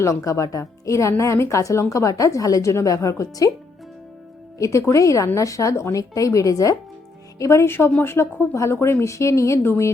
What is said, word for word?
লঙ্কা বাটা। এই রান্নায় আমি কাঁচা লঙ্কা বাটা ঝালের জন্য ব্যবহার করছি, এতে করে এই রান্নার স্বাদ অনেকটাই বেড়ে যায়। এবার এই সব মশলা খুব ভালো করে মিশিয়ে নিয়ে দু মিনিট